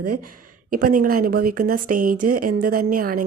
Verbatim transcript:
ഇപ്പം നിങ്ങൾ അനുഭവിക്കുന്ന സ്റ്റേജ് എന്ത് തന്നെയാണെങ്കിലും